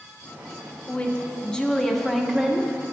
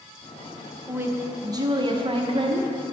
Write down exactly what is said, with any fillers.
With Julia Franklin?